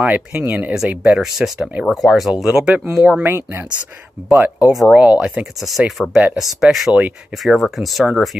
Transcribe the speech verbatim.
my opinion, is a better system. It requires a little bit more maintenance, but overall, I think it's a safer bet, especially if you're ever concerned or if you